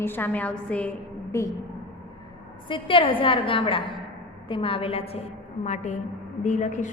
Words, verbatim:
ની સામે આવશે ડી. સિત્તેર હજાર ગામડા તેમાં આવેલા છે માટે ડી લખીશું.